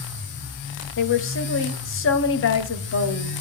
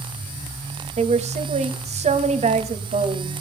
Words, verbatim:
They were simply so many bags of bones